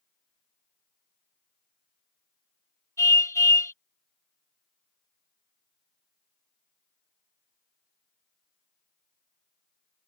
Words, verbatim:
(no speech)